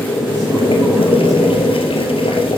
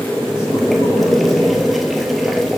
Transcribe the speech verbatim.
(no speech)